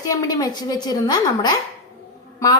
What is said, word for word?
ചെയ്യാൻ വേണ്ടി വെച്ച് വെച്ചിരുന്ന നമ്മുടെ മാവ്